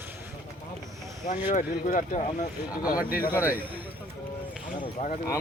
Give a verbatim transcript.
আমার ডিল করাই